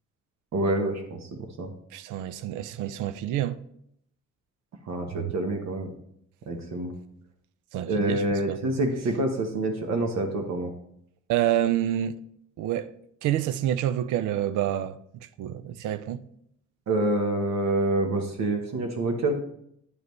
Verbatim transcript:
Ouais, ouais, je pense, c'est pour ça. Putain, ils sont ils sont ils sont affiliés, hein. Ah, tu vas te calmer quand même avec ces mots. Ils sont affiliés, je pense Euh, pas. tu sais, c'est c'est quoi sa signature? Ah non, c'est à toi, pardon. Euh, ouais. Quelle est sa signature vocale? Euh, bah, du coup, euh, vas-y, réponds. Euh, bah, c'est signature vocale.